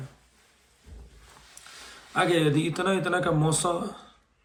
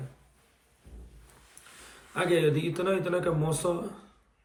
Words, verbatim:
आगे यदि इतना इतना का मौसम